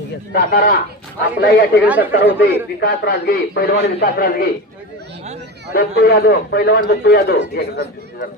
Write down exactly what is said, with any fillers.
सातारा आपला या ठिकाणी सत्कार होते. विकास राजगे, पैलवान विकास राजगे, दत्तू यादव, पैलवान दत्तू यादव.